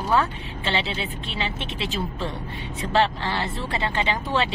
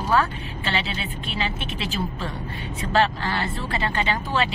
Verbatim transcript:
Allah, kalau ada rezeki nanti kita jumpa. Sebab uh, zoo kadang-kadang tu ada